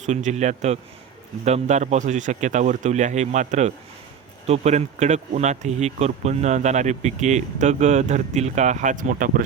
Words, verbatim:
असून जिल्ह्यात दमदार पावसाची शक्यता वर्तवली आहे. मात्र तोपर्यंत कडक उन्हातही करपून जाणारी पिके तग धरतील का हाच मोठा प्रश्न